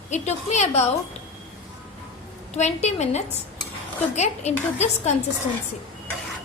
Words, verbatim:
It took me about twenty minutes to get into this consistency.